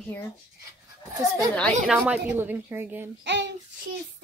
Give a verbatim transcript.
here to spend the night, and I might be living here again. And she's